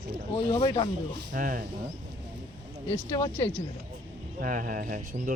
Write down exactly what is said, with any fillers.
ওইভাবেই টানবে। হ্যাঁ এসতে পারছে এই ছেলেটা। হ্যাঁ হ্যাঁ হ্যাঁ সুন্দর।